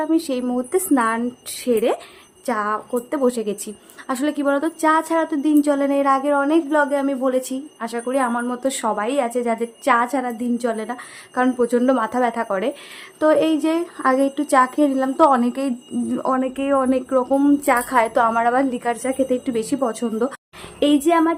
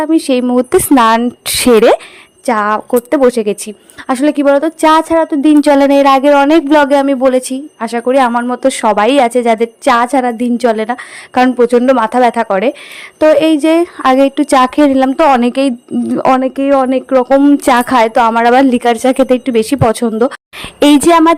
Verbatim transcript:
আমি সেই মুহূর্তে স্নান সেরে চা করতে বসে গেছি। আসলে কি বলতো, চা ছাড়া তো দিন চলে না। এর আগের অনেক ব্লগে আমি বলেছি, আশা করি আমার মতো সবাই আছে যাদের চা ছাড়া দিন চলে না, কারণ প্রচণ্ড মাথা ব্যথা করে। তো এই যে আগে একটু চা খেয়ে নিলাম। তো অনেকেই অনেকেই অনেক রকম চা খায়, তো আমার আবার লিকার চা খেতে একটু বেশি পছন্দ। এই যে আমার